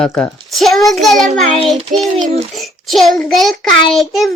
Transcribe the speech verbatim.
చెవుగల వాడైతే చెవుగల కాడైతే